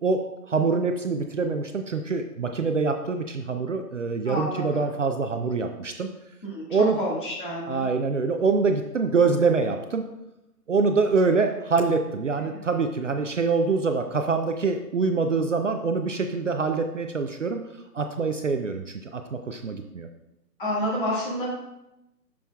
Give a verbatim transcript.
O hamurun hepsini bitirememiştim çünkü makinede yaptığım için hamuru, eee, yarım Anladım. kilodan fazla hamur yapmıştım. Hımm, çok Onu olmuş yani. Aynen öyle. Onu da gittim gözleme yaptım. Onu da öyle hallettim. Yani tabii ki hani şey olduğu zaman, kafamdaki uymadığı zaman onu bir şekilde halletmeye çalışıyorum. Atmayı sevmiyorum çünkü atmak hoşuma gitmiyor. Anladım. Aslında